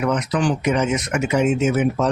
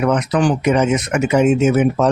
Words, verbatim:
श्रीवास्तव, मुख्य राजस्व अधिकारी देवेंद्र पाल।